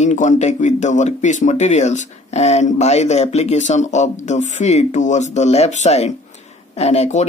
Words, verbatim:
in contact with the workpiece materials, and by the application of the feed towards the left side, and according